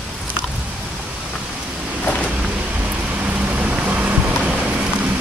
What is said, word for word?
(no speech)